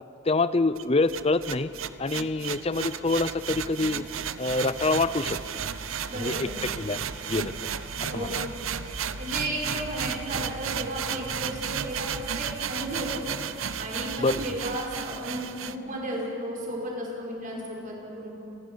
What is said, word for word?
तेव्हा ती वेळ कळत नाही आणि याच्यामध्ये थोडासा कधी-कधी अ, रटाळ वाटू शकतो. म्हणजे एकटं केल्या गेलं तर असं मला वाटतं. म्हणजे एक म्हणायचं झालं तर जेव्हा मी एकटी असते तेव्हा म्हणजे अनुभव येतो आणि बरोबर. जेव्हा असं आपण ग्रुपमध्ये असतो, सोबत असतो मित्रांसोबत,